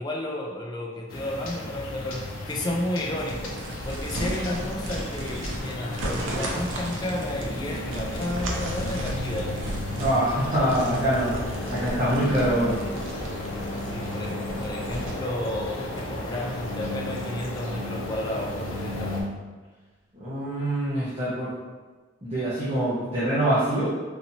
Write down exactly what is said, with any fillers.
Igual lo, lo que estoy hablando, que son muy irónicos, porque si hay una cosa que en la cosa cara y es la cosa de la vida. Ah, acá, acá está muy claro. Por ejemplo, un terreno de quinientos metros cuadrados. Mm, está de así como terreno vacío.